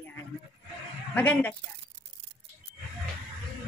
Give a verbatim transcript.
Yan. Maganda siya.